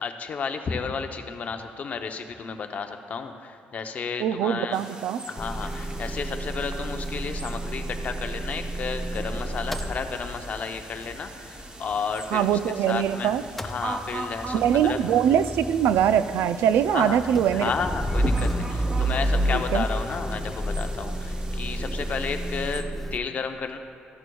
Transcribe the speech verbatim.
अच्छे वाली फ्लेवर वाले चिकन बना सकते हो, मैं रेसिपी तुम्हें बता सकता हूँ। जैसे ओहो, तुम्हें, बताओ बताओ। हाँ हाँ, जैसे सबसे पहले तुम उसके लिए सामग्री इकट्ठा कर लेना, एक गरम मसाला, खरा गरम मसाला ये कर लेना। और हाँ, फिर वो उसके तो है साथ मेरे में, पास। हाँ फिर लहसुन मैंने ना अदरक। बोनलेस चिकन मंगा रखा है, चलेगा? हाँ आधा हाँ किलो है मेरे हाँ हाँ पास। हाँ, कोई दिक्कत नहीं। तो मैं सब क्या ठीक बता है। रहा हूँ ना, मैं देखो बताता हूँ कि सबसे पहले एक तेल गरम कर